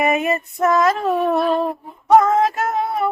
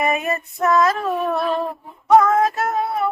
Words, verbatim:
It's